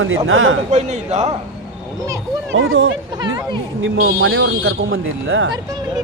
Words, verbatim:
ಹೌದು, ನಿಮ್ಮ ಮನೆಯವ್ರನ್ನ ಕರ್ಕೊಂಡ್ ಬಂದಿಲ್ಲ?